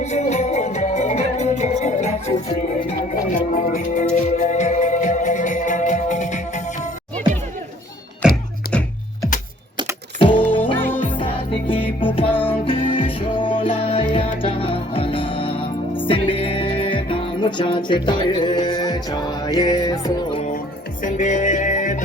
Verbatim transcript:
家去大约茶叶所身边。